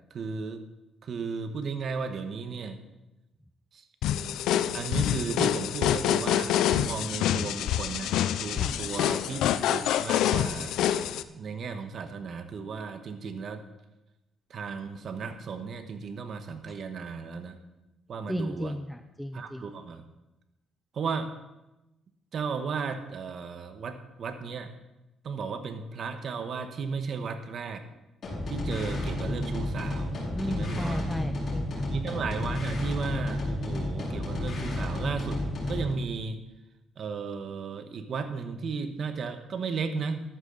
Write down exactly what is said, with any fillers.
คือคือพูดง่ายๆว่าเดี๋ยวนี้เนี่ยอันนี้คือที่ผมพูดก็คือว่ามองในตัวบุคคลนะตัวที่ในแง่ของศาสนาคือว่าจริงๆแล้วทางสำนักสงฆ์เนี่ยจริงๆต้องมาสังคายนาแล้วนะว่ามาดูภาพรวมเพราะว่าเจ้าอาวาสวัดวัดเนี้ยต้องบอกว่าเป็นพระเจ้าอาวาสที่ไม่ใช่วัดแรกที่เจอเกี่ยวกับเรื่องชู้สาวจริงไหมใช่ใช่มีตั้งหลายวัดนะที่ว่าโอ้โหเกี่ยวกับเรื่องชู้สาวล่าสุดก็ยังมีเอ่ออีกวัดหนึ่งที่น่าจะก็ไม่เล็กนะ